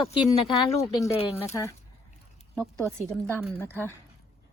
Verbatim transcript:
กินนะคะลูกแดงๆนะคะนกตัวสีดำๆนะคะ